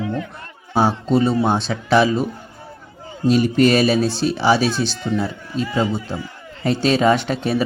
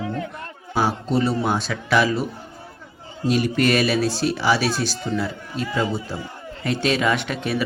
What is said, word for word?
మా హక్కులు మా చట్టాలు నిలిపివేయాలనేసి ఆదేశిస్తున్నారు ఈ ప్రభుత్వం. అయితే రాష్ట్ర కేంద్ర